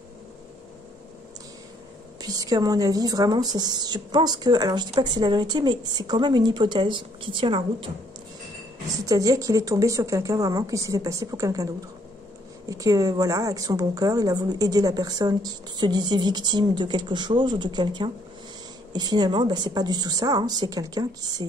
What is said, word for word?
Puisque, à mon avis, vraiment, je pense que... Alors, je ne dis pas que c'est la vérité, mais c'est quand même une hypothèse qui tient la route. C'est-à-dire qu'il est tombé sur quelqu'un vraiment qui s'est fait passer pour quelqu'un d'autre. Et que, voilà, avec son bon cœur, il a voulu aider la personne qui se disait victime de quelque chose ou de quelqu'un. Et finalement, ben, c'est pas du tout ça. Hein, c'est quelqu'un qui s'est